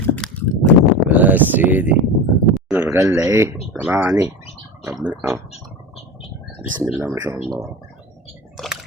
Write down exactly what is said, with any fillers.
بس هي دي الغله ايه طلعني. ربنا اه بسم الله ما شاء الله.